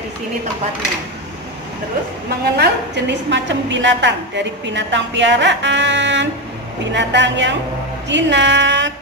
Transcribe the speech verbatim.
Di sini tempatnya. Terus mengenal jenis macam binatang, dari binatang piaraan, binatang yang jinak,